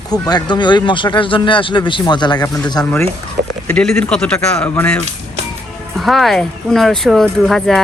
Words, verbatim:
খুব একদমই ওই মশলাটার জন্য আসলে বেশি মজা লাগে আপনাদের ঝালমুড়ি। ডেলি দিন কত টাকা মানে হয়? পনেরোশো, দু হাজার।